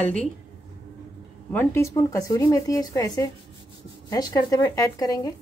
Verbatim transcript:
हल्दी, one teaspoon कसूरी मेथी है, इसको ऐसे मैश करते हुए ऐड करेंगे।